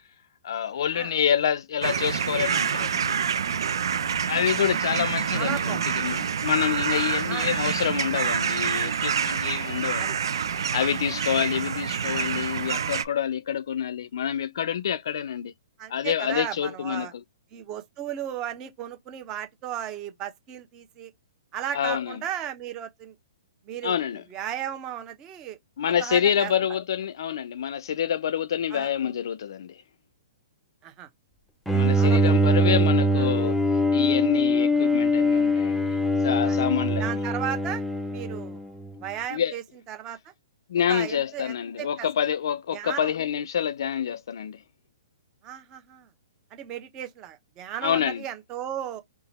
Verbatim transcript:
ఆహ్, ఒళ్ళుని ఎలా ఎలా చేసుకోవాలనుకుంటారో అవి కూడా చాలా మంచిదనుకోండి. మనం ఇంగ ఇయన్నీ ఏం అవసరం ఉండవండి. ఏం ఉండవు. అవి తీసుకోవాలి, ఇవి తీసుకోవాలి, ఇవి అక్కడ కొనాలి, ఇక్కడ కొనాలి. మనం ఎక్కడుంటే అక్కడేనండి. అంతే అదే కదా! అదే మనం చోటు ఆహ్, మనకు. ఈ వస్తువులు అన్నీ కొనుక్కుని వాటితో ఈ బస్కీలు తీసి అలా అవునండి. కాకుండా మీరు వచ్చిన్ మీరు అవునండి. వ్యాయామం అన్నది మన స్వతహాగా శరీర చేస్తారు. బరువుతోని అవునండి. మన శరీర బరువుతోని ఆ! వ్యాయామం జరుగుతదండి. ఆహా! మన చాలా శరీరం బావుంది. బరువే మనకు ఇయన్నీ ఎక్విప్‌మెంట్ అన్నీ ఉంటాయండి. సా అది. దాని సామాన్లన్నీ. తర్వాత మీరు వ్యాయామం వ్య చేసిన తర్వాత ఒక ధ్యానం ఎంత చేస్తానండి. ఎంతసేపు ఒక చేస్తారు? పది ఒక్క ధ్యానం. పదిహేను నిమిషాల ధ్యానం చేస్తానండి. ఆహాహా! అంటే మెడిటేషన్ లాగా. ధ్యానం అన్నది అవునండి. ఎంతో